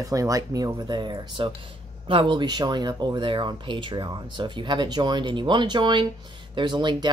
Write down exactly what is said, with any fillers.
definitely like me over there. So I will be showing up over there on Patreon. So if you haven't joined and you want to join, there's a link down